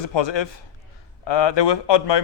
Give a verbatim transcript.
positive. Uh, there were odd moments.